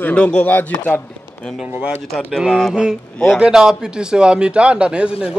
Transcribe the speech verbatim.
Endongo bagitadde. Endongo bagitadde baba. Ogenda wapitise wa mitanda nezi